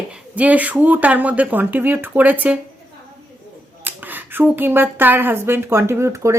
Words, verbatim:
যে সু তার মধ্যে কন্ট্রিবিউট করেছে, সু কিংবা তার হাজবেন্ড কন্ট্রিবিউট করে